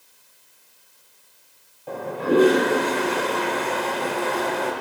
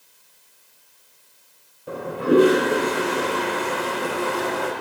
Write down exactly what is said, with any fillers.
(no speech)